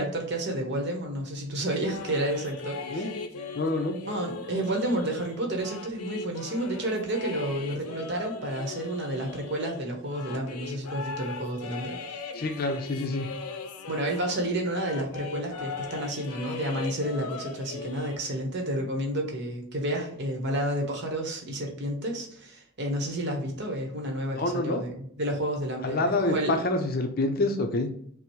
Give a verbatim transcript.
El actor que hace de Voldemort, no sé si tú sabías que era ese actor. ¿Eh? No, no, no. No, es Voldemort de Harry Potter, ese actor es muy buenísimo. De hecho, ahora creo que lo, lo reclutaron para hacer una de las precuelas de los Juegos del Hambre. No sé si tú has visto los Juegos del Hambre. Sí, claro, sí, sí, sí. Bueno, él va a salir en una de las precuelas que, que están haciendo, ¿no? De Amanecer en la Cosecha, así que nada, excelente. Te recomiendo que, que veas eh, Balada de pájaros y serpientes. Eh, no sé si la has visto, es una nueva que no, salió no, no. De, de los Juegos del Hambre. ¿Balada de el... pájaros y serpientes? Ok.